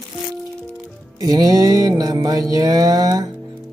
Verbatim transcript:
Ini namanya